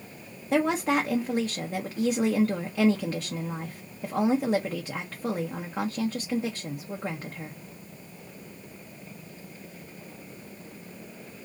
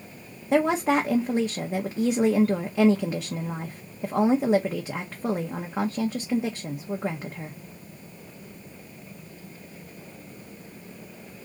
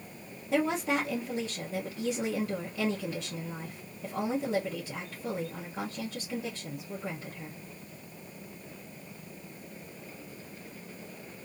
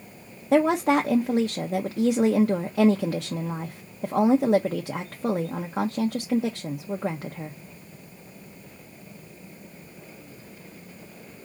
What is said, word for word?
There was that in Felicia that would easily endure any condition in life, if only the liberty to act fully on her conscientious convictions were granted her.